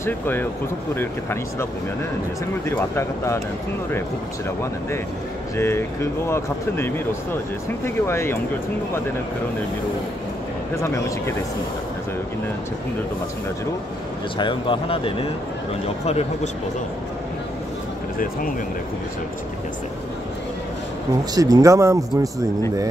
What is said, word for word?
실 거예요. 고속도로 이렇게 다니시다 보면은 이제 생물들이 왔다 갔다 하는 통로를 에코부치라고 하는데, 이제 그거와 같은 의미로서 이제 생태계와의 연결 통로가 되는 그런 의미로 회사명을 짓게 됐습니다. 그래서 여기 있는 제품들도 마찬가지로 이제 자연과 하나 되는 그런 역할을 하고 싶어서 그래서 상호명을 에코부치를 짓게 됐어요. 혹시 민감한 부분일 수도 있는데